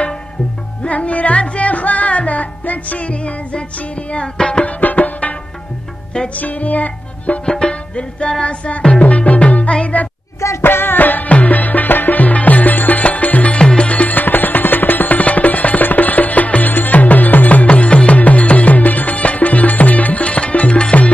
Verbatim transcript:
نمیرات خاله تشيري زتشيري تشيري بالثراسة أيضا كرتان